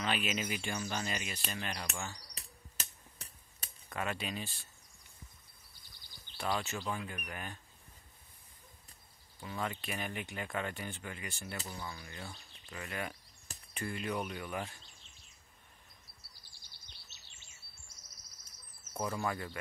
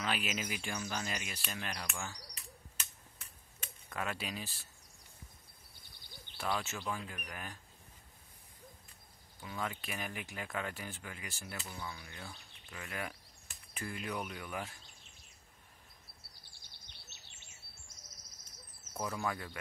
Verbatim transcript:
Yeni videomdan herkese merhaba. Karadeniz dağ çoban göbeği. Bunlar genellikle Karadeniz bölgesinde kullanılıyor. Böyle tüylü oluyorlar. Koruma göbeği.